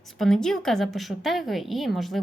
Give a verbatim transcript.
З понеділка запишу теги і, можливо,